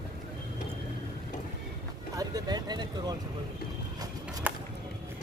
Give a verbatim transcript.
आज का डाइट है ना करवा